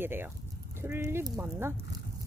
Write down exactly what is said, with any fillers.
이래요. 튤립 맞나?